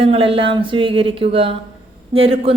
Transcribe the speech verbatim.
ങ്ങളെല്ലാം സ്വീകരിക്കുക. ഞെരുക്കുന്ന